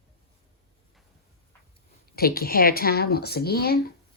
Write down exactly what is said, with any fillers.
Take your hair tie once again.